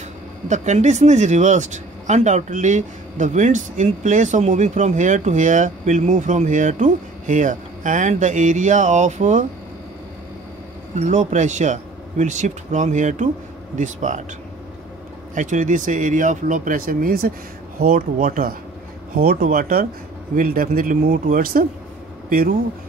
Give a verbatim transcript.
the condition is reversed. Undoubtedly, the winds in place of moving from here to here will move from here to here, and the area of uh, low pressure will shift from here to this part. Actually, this area of low pressure means hot water. Hot water will definitely move towards Peru